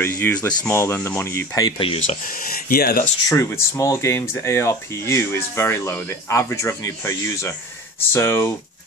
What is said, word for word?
is usually smaller than the money you pay per user. Yeah, that's true. With small games, the A R P U is very low, the average revenue per user. So